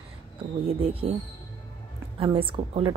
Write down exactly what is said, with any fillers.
तो ये देखिए, अब मैं इसको उलट